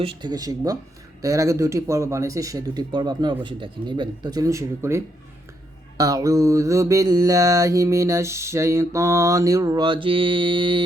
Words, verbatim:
থেকে শিখব। তো এর আগে দুটি পর্ব বানিয়েছি, সে দুটি পর্ব আপনারা অবশ্যই দেখে নেবেন। তো চলুন শুরু করি। আউযু বিল্লাহি মিনাশ শাইতানির রাজিম।